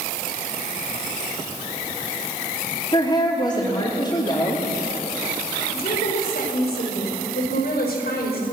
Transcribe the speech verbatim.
Her hair was an artificial yellow.